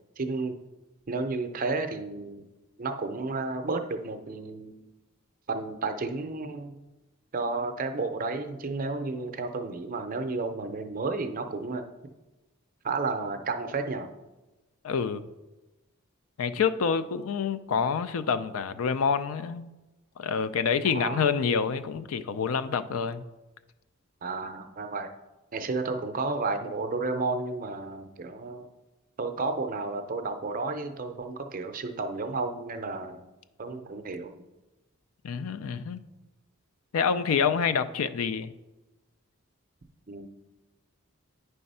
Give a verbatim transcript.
chứ nếu như thế thì nó cũng à, bớt được một phần tài chính cho cái bộ đấy. Chứ nếu như theo tôi nghĩ mà nếu như ông mà bên mới thì nó cũng à, khá là căng phết nhỉ. Ừ, ngày trước tôi cũng có sưu tầm cả Doraemon ấy. Ờ, cái đấy thì ngắn hơn nhiều ấy, cũng chỉ có bốn lăm tập thôi. À ra vậy. Ngày xưa tôi cũng có vài bộ Doraemon nhưng mà kiểu tôi có bộ nào là tôi đọc bộ đó, chứ tôi không có kiểu sưu tầm giống ông nên là tôi cũng hiểu. Ừ, ừ. Thế ông thì ông hay đọc truyện gì? Ừ.